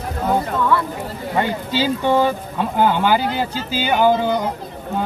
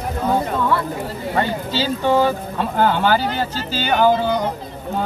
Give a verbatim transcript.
भाई टीम तो हम, हमारी भी अच्छी थी और